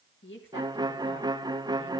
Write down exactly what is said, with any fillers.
He accepted the letter, and